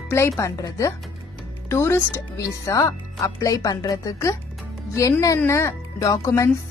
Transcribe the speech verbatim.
apply பண்றது, tourist visa apply பண்றதுக்கு என்னென்ன டாக்குமெண்ட்ஸ்